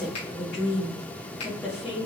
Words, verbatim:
The dream kept the faith